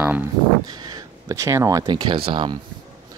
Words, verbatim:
Um, the channel, I think, has um,